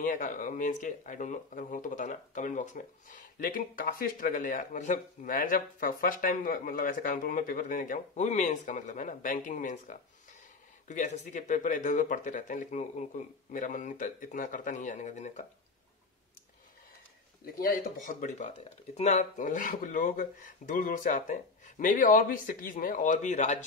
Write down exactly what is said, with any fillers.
है मेंस के, I don't know, अगर हो तो बताना कमेंट बॉक्स में। लेकिन काफी स्ट्रगल है यार, मतलब मैं जब फर्स्ट टाइम मतलब ऐसे कानपुर में पेपर देने गया हूँ, वो भी मेंस का, मतलब है ना बैंकिंग मेंस का, क्योंकि एसएससी के पेपर इधर उधर पढ़ते रहते हैं, लेकिन उनको मेरा मन इतना करता नहीं जाने का देने का। लेकिन यार ये तो बहुत बड़ी बात है यार, इतना मतलब लोग दूर दूर से आते हैं, मे बी और भी सिटीज में और भी राज्य